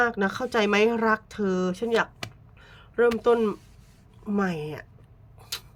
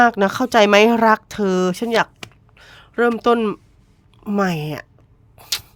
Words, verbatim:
ากนะเข้าใจไหมรักเธอฉันอยากเริ่มต้นใหม่อ่ะ